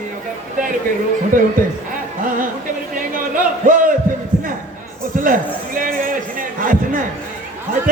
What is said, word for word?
ఉంటాయి ఉంటాయి చిన్న చిన్న